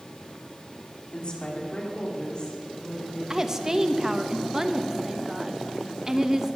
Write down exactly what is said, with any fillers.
In spite of my coldness, I have staying power and abundance, thank God. And it is